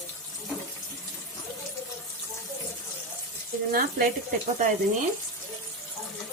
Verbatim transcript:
ಇದನ್ನ ಪ್ಲೇಟಿಗೆ ತೆಕ್ಕೋತಾ ಇದ್ದೀನಿ.